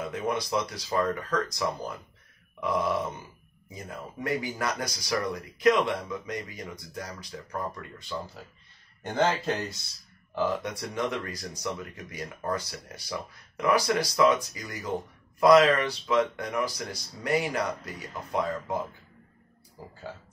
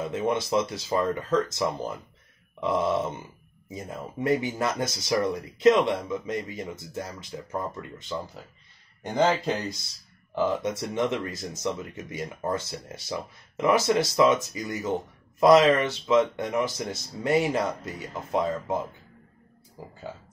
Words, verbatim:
Uh, they want to start this fire to hurt someone. Um, you know, maybe not necessarily to kill them, but maybe, you know, to damage their property or something. In that case, uh, that's another reason somebody could be an arsonist. So an arsonist starts illegal fires, but an arsonist may not be a firebug. Okay.